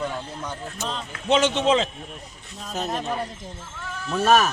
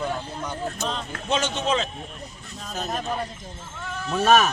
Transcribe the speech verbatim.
बोलो तू बोले मुन्ना।